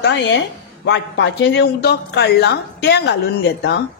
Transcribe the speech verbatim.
हे वाटपाचें जें उदक काडलां तें घालून घेता.